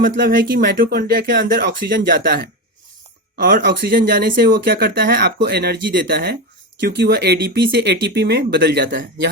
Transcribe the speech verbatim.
मतलब है कि माइटोकॉन्ड्रिया के अंदर ऑक्सीजन जाता है और ऑक्सीजन जाने से वो क्या करता है, आपको एनर्जी देता है, क्योंकि वह एडीपी से एटीपी में बदल जाता है।